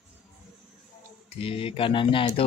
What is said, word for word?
di kanannya itu